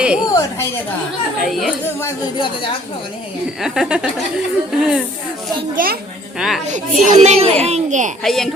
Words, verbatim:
hay là cả hay mai vừa đưa cái áo rồi này hay à. Hay